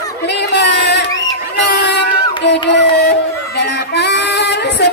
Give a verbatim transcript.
lima, enam, tujuh, delapan,